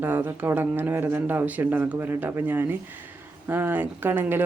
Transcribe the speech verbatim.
അതൊക്കെ അവിടെ അങ്ങനെ വരുന്നേണ്ട ആവശ്യമുണ്ട് എന്നൊക്കെ പറഞ്ഞിട്ട്. അപ്പോൾ ഞാൻ എനിക്കാണെങ്കിലും